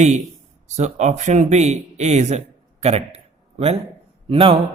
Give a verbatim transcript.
B. So option B is correct. Well, now